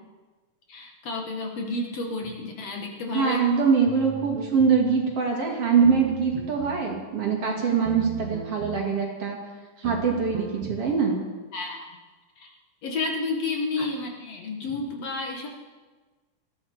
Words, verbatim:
কাউকে কাউকে গিফটও করি যে হ্যাঁ দেখতে ভালো হ্যাঁ লাগে। একদম, এগুলো খুব সুন্দর গিফট করা যায়, হ্যান্ডমেড গিফট তো হয়, মানে কাছের মানুষ তাদের ভালো লাগে যে একটা হাতে তৈরি কিছু, তাই না? হ্যাঁ, এছাড়া তুমি কি এমনি মানে জুট বা এসব